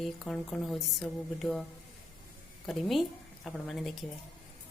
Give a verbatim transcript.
कौन कौन हो सब वीडियो करमी आपण माने देखिबे।